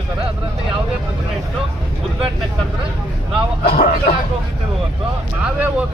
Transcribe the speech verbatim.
ಅದರಲ್ಲಿ ಯಾವುದೇ ಪ್ರತಿಮೆ ಇಟ್ಟು ಉದ್ಘಾಟನೆ ತಂದ್ರೆ ನಾವು ಅತಿಥಿಗಳಾಗಿ ಹೋಗಿದ್ದೇವೆ ಹೊರತು ನಾವೇ ಹೋಗಿ